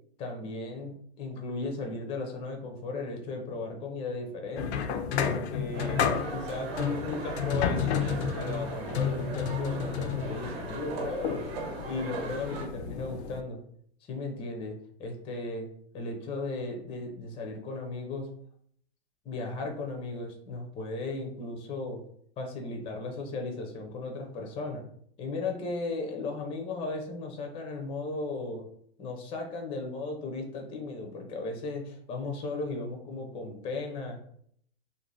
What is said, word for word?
también incluye salir de la zona de confort, el hecho de probar comida diferente. Porque quizás tú nunca pruebas a la y lo pruebas y te termina gustando. ¿Sí me entiendes? Este, el hecho de, de, de salir con amigos, viajar con amigos, nos puede incluso facilitar la socialización con otras personas. Y mira que los amigos a veces nos sacan el modo, nos sacan del modo turista tímido, porque a veces vamos solos y vamos como con pena